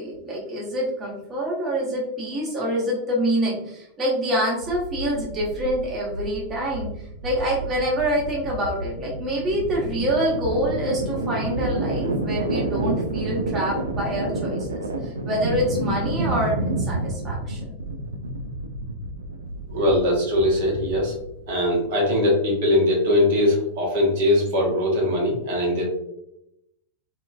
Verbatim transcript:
Like, is it comfort or is it peace or is it the meaning? Like, the answer feels different every time. Like, I, whenever I think about it, like, maybe the real goal is to find a life where we don't feel trapped by our choices, whether it's money or it's satisfaction. Well, that's truly said, yes. And I think that people in their twenties often chase for growth and money, and in their